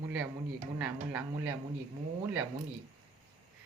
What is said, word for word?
มุนแล้วมุนอีกมุนหน้ามุนหลังมุนแล้วมุนอีกมุนแล้วมุนอีก